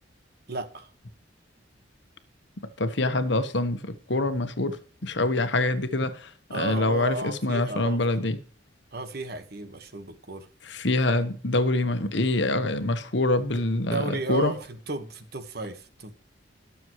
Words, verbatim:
لا. طب فيها حد اصلا في الكورة مشهور؟ مش قوي حاجة قد كده. آه، اه لو عارف اه اه اسمه يعرف فيها إن هو اه البلد دي. اه فيها اكيد مشهور بالكورة. فيها دوري م... ايه، مشهورة دوري اه بالكورة؟ في التوب في التوب فايف توب.